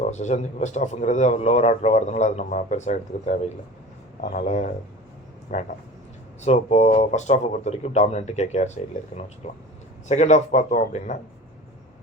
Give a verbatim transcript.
So Sushant first ஆஃப்ங்கிறது அவர் lower ஆர்டரில் வரதுனால அது நம்ம பெருசாக எடுத்துக்க தேவையில்லை, அதனால் வேண்டாம். ஸோ இப்போது ஃபர்ஸ்ட் ஆஃபை பொறுத்த வரைக்கும் டாமினன்ட்டு கேகேஆர் சைடில் இருக்குன்னு வச்சுக்கலாம். செகண்ட் ஆஃப் பார்த்தோம் அப்படின்னா